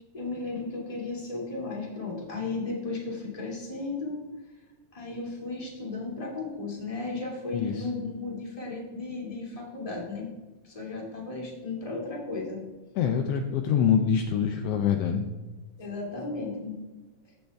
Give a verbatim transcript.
Eu me lembro que eu queria ser o que eu acho, pronto. Aí depois que eu fui crescendo, aí eu fui estudando para concurso, né? Aí já foi Isso. num rumo diferente de, de faculdade, né? A pessoa já estava estudando para outra coisa. É, outro, outro mundo de estudos, pra falar a verdade. Exatamente.